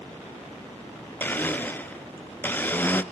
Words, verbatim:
(no speech)